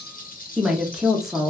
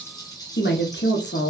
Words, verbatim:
He might have killed Saul